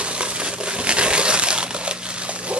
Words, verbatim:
(no speech)